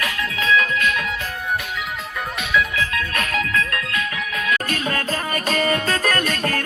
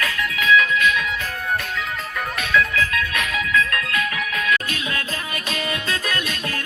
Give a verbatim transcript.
(no speech)